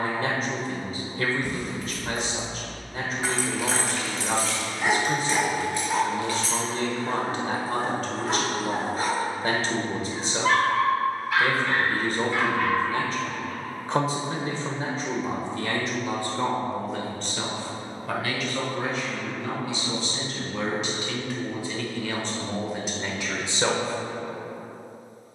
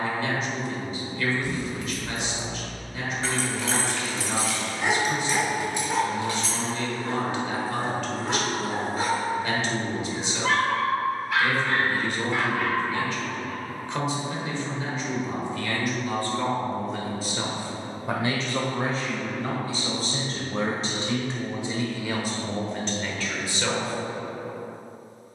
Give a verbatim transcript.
and natural things, everything which as such naturally belongs to the other is considered and more strongly inclined to that other to which it belongs than towards itself. Therefore it is often with nature. Consequently from natural love the angel loves God more than himself, but nature's operation would not be self-centered were it to tend towards anything else more than to nature itself.